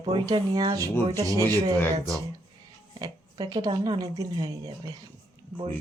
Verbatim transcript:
বইটা নিয়ে আস, বইটা শেষ হয়ে গেছে, এক প্যাকেট আনলে অনেক দিন হয়ে যাবে। বই